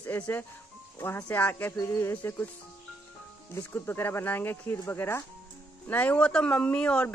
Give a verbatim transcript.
ऐसे वहाँ से आके फिर ऐसे कुछ बिस्कुट वगैरह बनाएंगे, खीर वगैरह। नहीं वो तो मम्मी और